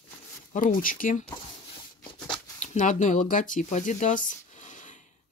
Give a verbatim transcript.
ручки. На одной логотип Adidas.